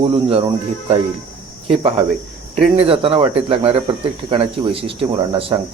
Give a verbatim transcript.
बोलून जाणून घेता येईल हे पाहावे. ट्रेनने जाताना वाटेत लागणाऱ्या प्रत्येक ठिकाणाची वैशिष्ट्ये मुलांना सांगता